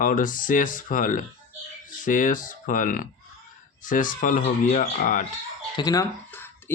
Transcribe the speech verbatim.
और शेषफल शेषफल शेषफल हो गया आठ, ठीक है ना।